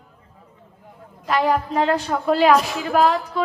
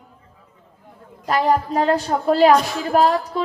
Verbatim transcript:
তাই আপনারা সকলে আশীর্বাদ